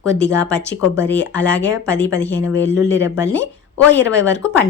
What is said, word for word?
కొద్దిగా పచ్చి కొబ్బరి, అలాగే పది పదిహేను వెల్లుల్లి రెబ్బల్ని ఓ ఇరవై వరకు పండి